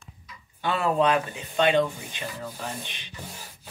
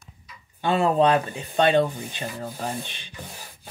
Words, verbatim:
I don't know why, but they fight over each other a bunch.